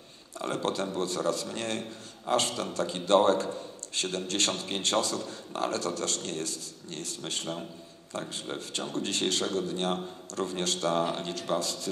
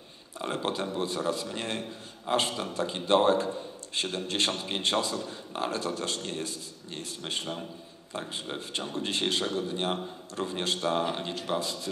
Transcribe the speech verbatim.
Ale potem było coraz mniej, aż ten taki dołek siedemdziesiąt pięć osób, no ale to też nie jest, nie jest myślę, tak źle. W ciągu dzisiejszego dnia również ta liczba